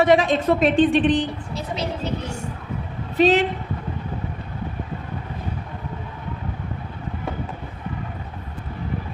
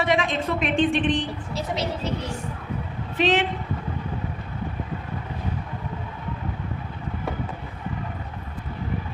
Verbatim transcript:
हो जाएगा एक सौ पैंतीस डिग्री, एक सौ पैंतीस डिग्री। फिर